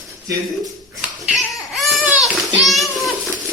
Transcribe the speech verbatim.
చేతి